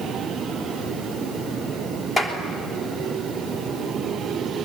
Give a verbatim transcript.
(no speech)